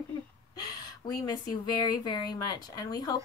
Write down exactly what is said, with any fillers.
We miss you very, very much, and we hope